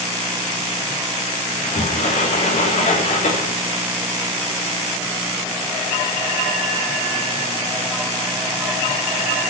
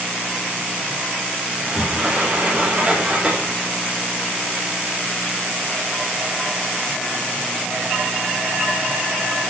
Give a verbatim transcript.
(no speech)